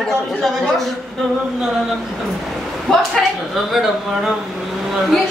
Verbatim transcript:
बहुत